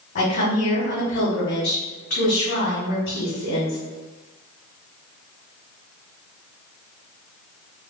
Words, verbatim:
I come here on a pilgrimage to a shrine where peace is.